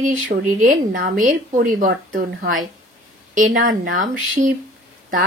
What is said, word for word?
শরীরের নামের পরিবর্তন হয়। এনার নাম শিব।